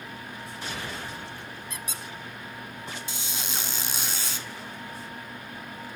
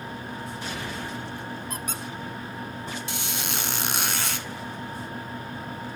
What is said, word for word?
(no speech)